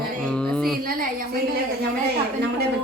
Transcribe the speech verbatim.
ซีนแล้วแหละยังไม่ได้ยังไม่ได้ยังไม่ได้